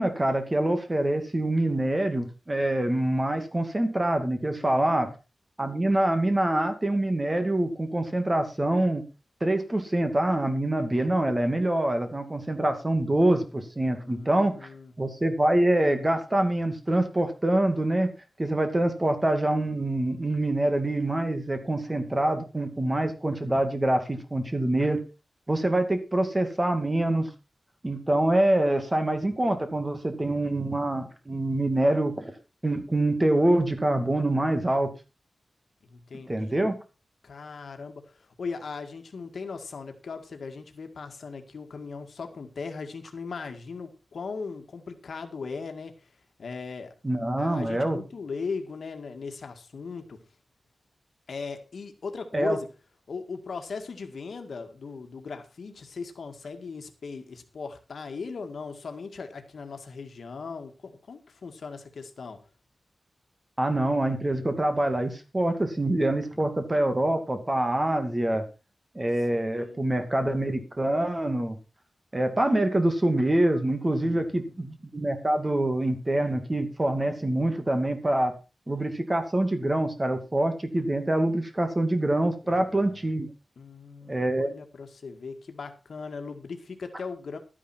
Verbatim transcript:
Ah, cara, que ela oferece o minério é, mais concentrado, né? Que eles falam, ah, a mina, a mina A tem um minério com concentração três por cento. Ah, a mina B não, ela é melhor, ela tem uma concentração doze por cento. Então, Hum, você vai é, gastar menos transportando, né? Porque você vai transportar já um, um minério ali mais é, concentrado, com, com mais quantidade de grafite contido nele. Você vai ter que processar menos. Então, é, sai mais em conta quando você tem um, uma- um minério com, com um teor de carbono mais alto, entendi. entendeu? Caramba. Oi, a gente não tem noção, né? Porque olha pra você ver, a gente vê passando aqui o caminhão só com terra, a gente não imagina o quão complicado é, né? É, a a Não, é, gente é o- muito leigo, né, n- nesse assunto. É, e outra é, coisa, o, o processo de venda do, do grafite, vocês conseguem espe- exportar ele ou não? Somente a- aqui na nossa região? Co- Como, que funciona essa questão? Ah, não, a empresa que eu trabalho lá exporta, assim, ela exporta para a Europa, para a Ásia, para o mercado americano, para a América do Sul mesmo, inclusive aqui o mercado interno aqui fornece muito também para lubrificação de grãos, cara. O forte aqui dentro é a lubrificação de grãos para plantio. Hum, olha pra você ver que bacana, lubrifica até o grão.